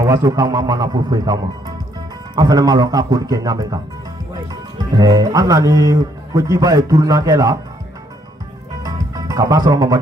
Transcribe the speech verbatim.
waso kama mana fufu kama afele malo ka ko ke nyamenka eh anani ko jiba e tourna ke la ka baso mama